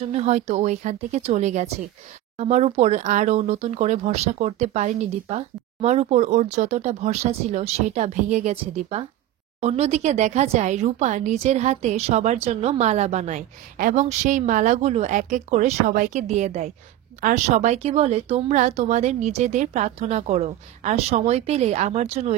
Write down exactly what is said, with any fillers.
জন্য হয়তো ও এখান থেকে চলে গেছে। আমার উপর আর ও নতুন করে ভরসা করতে পারেনি দীপা। আমার উপর ওর যতটা ভরসা ছিল সেটা ভেঙে গেছে দীপা। অন্যদিকে দেখা যায় রূপা নিজের হাতে সবার জন্য মালা বানায় এবং সেই মালাগুলো এক এক করে সবাইকে দিয়ে দেয় আর সবাইকে বলে তোমরা তোমাদের নিজেদের প্রার্থনা করো আর সময় পেলে আমার জন্য